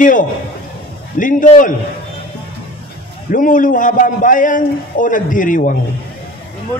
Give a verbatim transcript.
Lindol, lumuluha ba ang bayan o nagdiriwang?